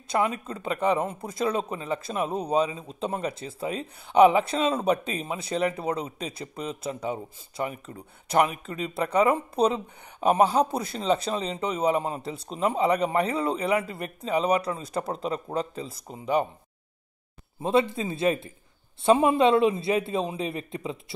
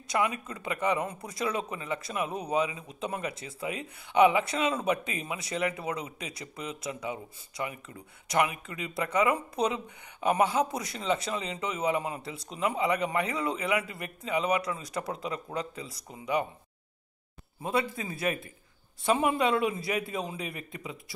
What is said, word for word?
చాణక్యుడి ప్రకారం పురుషులలో కొన్ని లక్షణాలు వారిని ఉత్తమంగా చేస్తాయి. ఆ లక్షణాలను బట్టి మనిషి ఎలాంటి వాడో ఇట్టే చెప్పవచ్చు అంటారు చాణక్యుడు. చాణక్యుడి ప్రకారం పురు మహాపురుషుని లక్షణాలు ఏంటో ఇవాళ మనం తెలుసుకుందాం. అలాగే మహిళలు ఎలాంటి వ్యక్తిని అలవాట్లను ఇష్టపడతారో కూడా తెలుసుకుందాం. మొదటిది నిజాయితీ. సంబంధాలలో నిజాయితీగా ఉండే వ్యక్తి ప్రతి